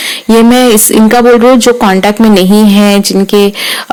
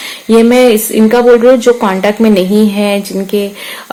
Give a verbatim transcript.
ये मैं इस इनका बोल रही हूँ जो कांटेक्ट में नहीं है, जिनके